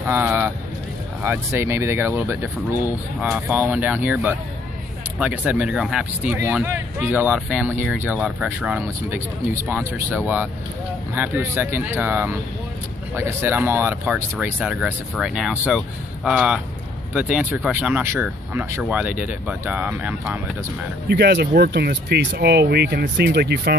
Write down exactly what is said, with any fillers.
Uh, I'd say maybe they got a little bit different rules uh, following down here, but like I said a minute ago, I'm happy Steve won. He's got a lot of family here. He's got a lot of pressure on him with some big new sponsors, so uh, I'm happy with second. Um, like I said, I'm all out of parts to race that aggressive for right now. So, uh, but to answer your question, I'm not sure. I'm not sure why they did it, but uh, I'm, I'm fine with it. It doesn't matter. You guys have worked on this piece all week, and it seems like you found